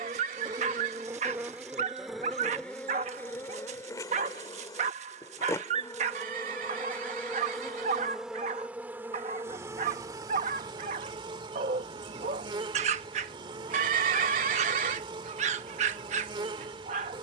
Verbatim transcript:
(no speech)